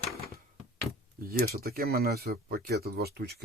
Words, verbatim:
Є ще таке, в мене ось пакети, два штучки.